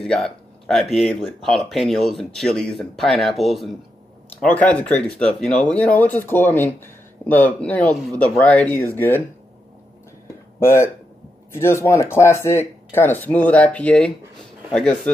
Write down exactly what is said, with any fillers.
He's got I P As with jalapenos and chilies and pineapples and all kinds of crazy stuff, you know, you know, which is cool. I mean, the you know the variety is good. But if you just want a classic kind of smooth I P A, I guess this